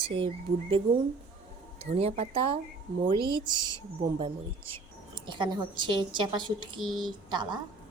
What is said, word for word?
হচ্ছে বুট বেগুন, ধনিয়া পাতা, মরিচ, বোম্বাই মরিচ। এখানে হচ্ছে চ্যাপা শুটকি টালা,